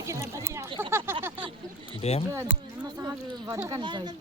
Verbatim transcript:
Bem?